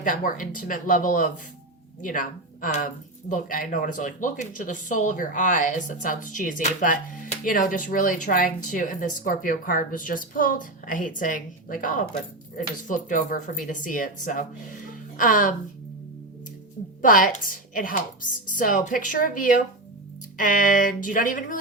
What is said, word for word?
that more intimate level of, you know, um, look, I know what it's like, look into the soul of your eyes. That sounds cheesy, but, you know, just really trying to, and this Scorpio card was just pulled. I hate saying like, oh, but it just flipped over for me to see it. So, um, but it helps. So picture a view, and you don't even really